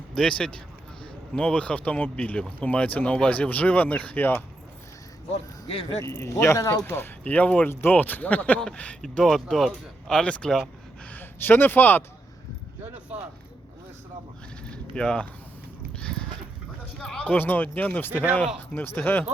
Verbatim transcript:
десять нових автомобілів. Ну, мається на увазі вживаних. Я Я, jawohl, dort. Dort, dort. Alles klar. Schöne Fahrt. Schöne Fahrt. Я кожного дня не встигаю, не встигаю